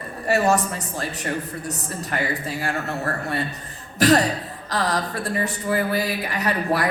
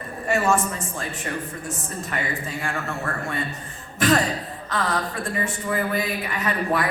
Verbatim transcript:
I lost my slideshow for this entire thing. I don't know where it went. But uh, for the Nurse Joy wig, I had wire